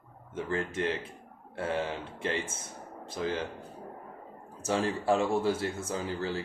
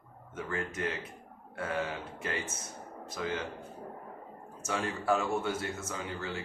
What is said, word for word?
the red deck, and Gates. So yeah, it's only out of all those decks, it's only really